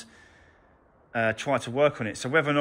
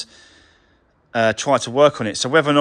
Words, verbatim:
uh, try to work on it. So whether or not